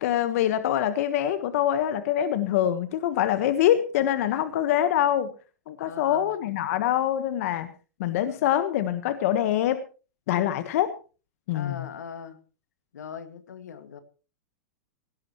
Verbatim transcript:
c vì là tôi là cái vé của tôi á là cái vé bình thường chứ không phải là vé vi ai pi, cho nên là nó hông có ghế đâu, không có số À. này nọ đâu, nên là mình đến sớm thì mình có chỗ đẹp, đại loại thế. Ờ, Ừm. ờ. Rồi, thế tôi hiểu rồi.